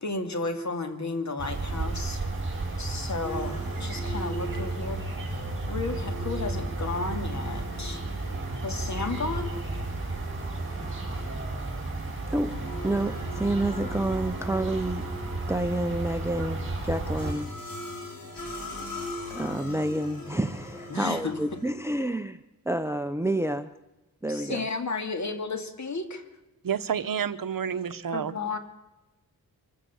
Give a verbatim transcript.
being joyful and being the lighthouse. So just kind of looking here. Rue, Rue hasn't gone yet. Has Sam gone? Nope, no, Sam hasn't gone. Carly, Diane, Megan, Jacqueline, uh, Megan, Howard, uh, Mia. There we Sam, go. Sam, are you able to speak? Yes, I am. Good morning, Michelle. Good morning.